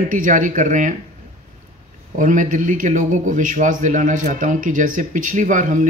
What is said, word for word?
जारी कर रहे हैं और मैं दिल्ली के लोगों को विश्वास दिलाना चाहता हूं कि जैसे पिछली बार हमने